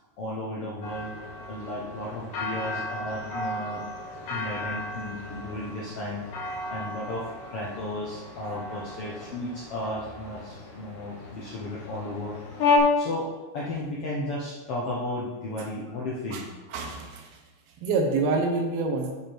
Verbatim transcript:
all over the world. A lot, lot of beers are uh, invented in- during this time, and lot of crackers are busted, sweets are uh, s- you know, distributed all over. So I think we can just talk about Diwali. What do you feel? Yeah, Diwali will be a one.